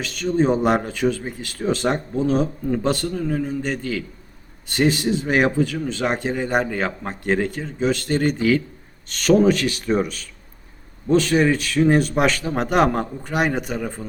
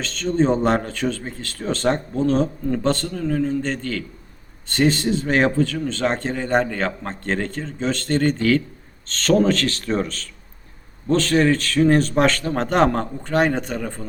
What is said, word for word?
barışçıl yollarla çözmek istiyorsak bunu basının önünde değil, sessiz ve yapıcı müzakerelerle yapmak gerekir. Gösteri değil, sonuç istiyoruz. Bu süreç henüz başlamadı ama Ukrayna tarafının